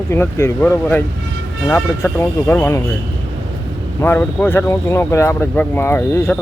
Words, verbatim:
ઊંચું નથી કર્યું બરોબર આવી અને આપણે છઠ્ઠું ઊંચું કરવાનું છે. મારા વડે કોઈ છઠ્ઠું ઊંચું ન કરે આપણે જ ભાગમાં આવે એ છઠ્ઠું